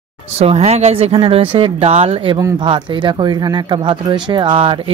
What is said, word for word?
So হ্যাঁ guys, এখানে রয়েছে ডাল এবং ভাত। এই দেখো এখানে একটা ভাত রয়েছে আর